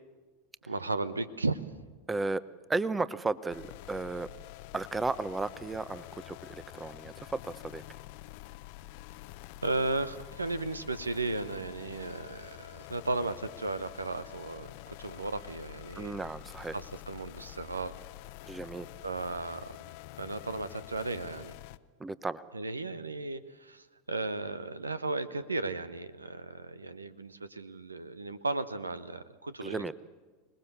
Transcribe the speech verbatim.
مرحبا بك. آه، أيهما تفضل آه، القراءة الورقية أم الكتب الإلكترونية؟ تفضل صديقي. آه، يعني بالنسبة لي أنا يعني آه، لطالما اعتدت على قراءة كتب ورقية نعم صحيح. خاصة منذ الصغر. جميل. آه، أنا طالما اعتدت عليها بالطبع. يعني هي يعني آه، لها فوائد كثيرة يعني آه، يعني بالنسبة لل- لمقارنة مع الكتب جميل.